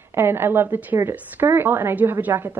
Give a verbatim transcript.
And I love the tiered skirt, and I do have a jacket that